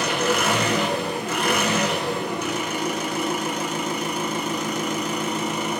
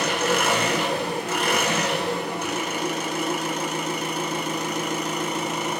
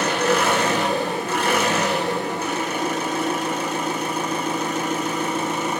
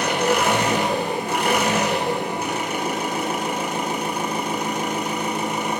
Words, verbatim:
(no speech)